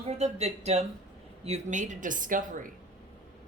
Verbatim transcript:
You're the victim. You've made a discovery.